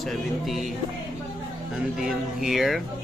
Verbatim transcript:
seventy. And then here